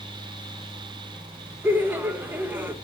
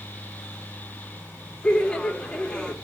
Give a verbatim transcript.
(no speech)